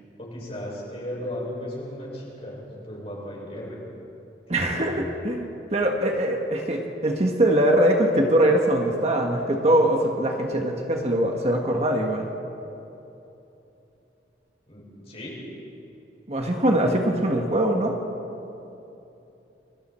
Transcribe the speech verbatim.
O quizás ella lo hace pues con una chica súper guapa y R. Claro, eh, eh, es que el chiste de la R eco es que tú regresas a donde estabas, no es que todo, o sea, la, gente- la chica se, lo, va- se va a acordar igual. Mm, ¿sí? Bueno, así, es cuando- así funciona el juego, ¿no?